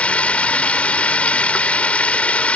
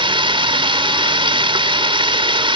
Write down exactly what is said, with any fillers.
(no speech)